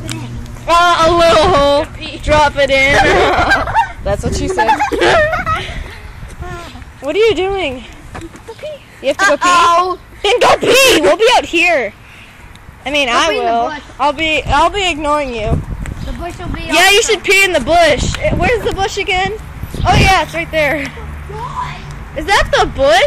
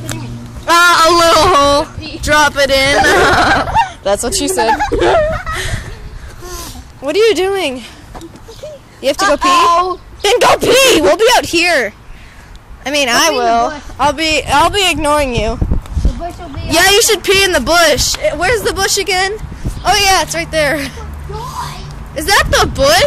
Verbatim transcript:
Uh, a little hole. Drop it in. That's what she said. What are you doing? You have to go pee? Uh-oh. Then go pee! We'll be out here. I mean, I'll I will. I'll be I'll be ignoring you. The bush will be Yeah, you should pee in the bush. Where's the bush again? Oh yeah, it's right there. Is that the bush?